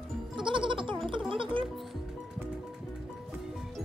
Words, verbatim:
దగ్గర దగ్గర పెట్టు, ఎంత దూరం పెడుతున్నావు?